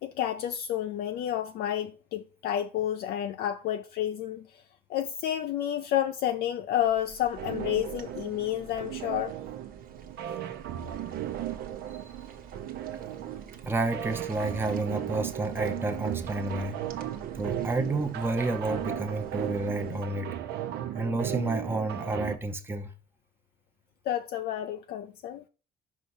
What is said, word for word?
It catches so many of my tip typos and awkward phrasing. It saved me from sending uh, some embarrassing emails, I'm sure. Right, it's like having a personal editor on standby. So I do worry about becoming too reliant on it and losing my own uh, writing skill. That's a valid concern.